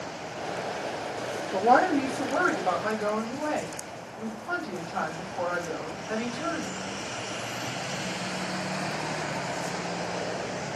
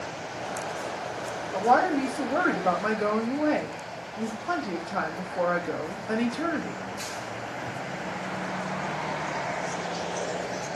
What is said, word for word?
But why are you so worried about my going away? There's plenty of time before I go, an eternity.